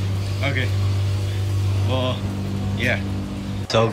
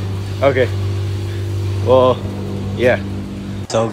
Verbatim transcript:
Okay. Well, yeah. So